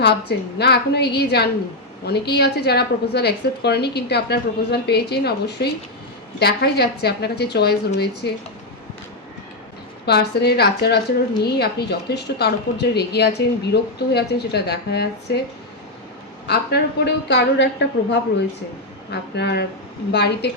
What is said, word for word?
ভাবছেন না এখনো এগিয়ে যাননি, অনেকেই আছে যারা প্রপোজাল অ্যাকসেপ্ট করেনি কিন্তু আপনার প্রপোজাল পেয়েছেন, অবশ্যই দেখাই যাচ্ছে আপনার কাছে চয়েস রয়েছে। পার্সনের আচার আচরণ নিয়ে আপনি যথেষ্ট তার উপর যে রেগে আছেন, বিরক্ত হয়ে আছেন সেটা দেখা যাচ্ছে। আপনার উপরেও কারোর একটা প্রভাব রয়েছে, আপনার বাড়িতে